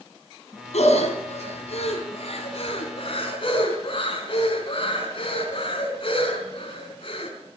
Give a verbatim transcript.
(no speech)